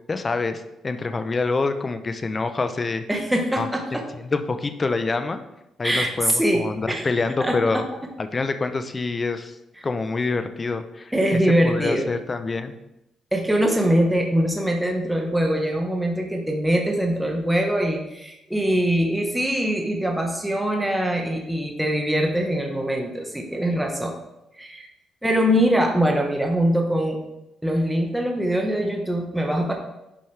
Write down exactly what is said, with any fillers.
Ya sabes, entre familia luego como que se enoja o se ah, se enciende un poquito la llama, ahí nos podemos como Sí. andar peleando, pero al final de cuentas sí es como muy divertido. Es Ese podría divertido. ser también. Es que uno se mete, uno se mete dentro del juego, llega un momento en que te metes dentro del juego y, y, y sí, y, y te apasiona y, y te diviertes en el momento, sí, tienes razón. Pero mira, bueno, mira, junto con los links de los videos de YouTube, me vas a